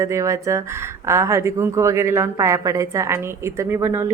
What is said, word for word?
देवाचं हळदी कुंकू वगैरे लावून पाया पडायचा. आणि इथं मी बनवली